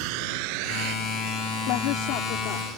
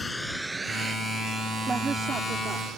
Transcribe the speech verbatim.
My whole shop is up.